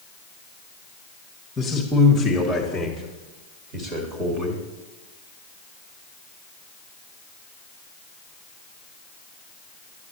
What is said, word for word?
"This is Bloomfield, I think," he said coldly.